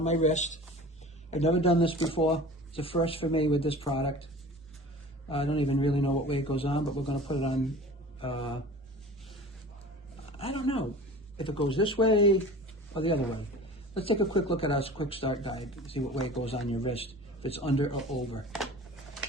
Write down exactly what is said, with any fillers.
my wrist. I've never done this before. It's a first for me with this product. I don't even really know what way it goes on, but we're going to put it on. Uh, I don't know if it goes this way or the other way. Let's take a quick look at our quick start guide. See what way it goes on your wrist. If it's under or over.